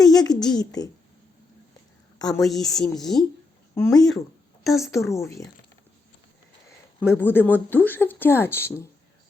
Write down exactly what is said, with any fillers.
будьте як діти, а моїй сім'ї миру та здоров'я. Ми будемо дуже вдячні